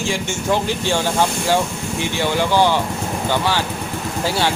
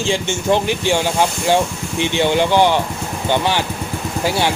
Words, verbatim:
เย็นดึงโชคนิดเดียวนะครับแล้วทีเดียวแล้วก็สามารถใช้งาน